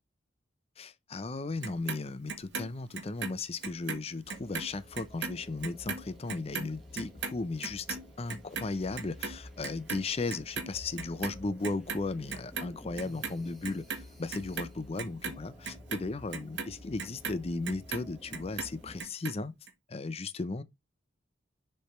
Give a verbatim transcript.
Ah ouais, ouais, non, mais heu, mais totalement, totalement. Moi, c'est ce que je je trouve à chaque fois quand je vais chez mon médecin traitant. Il a une déco, mais juste incroyable. Heu, des chaises, je sais pas si c'est du roche-beaubois ou quoi, mais heu, incroyable en forme de bulle. Bah, c'est du roche-beaubois, donc heu, voilà. Et d'ailleurs, hem, est-ce qu'il existe des méthodes, tu vois, assez précises, hein, heu, justement